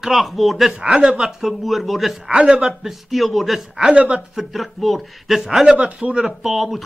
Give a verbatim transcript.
krag word, dis hulle wat vermoor word, dis hulle wat besteel word, dis hulle wat verdruk word, dis hulle wat sonder 'n pa moet